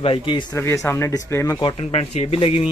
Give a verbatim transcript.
भाई की इस तरफ ये सामने डिस्प्ले में कॉटन पैंट्स ये भी लगी हुई